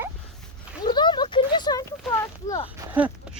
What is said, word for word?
Buradan bakınca sanki farklı.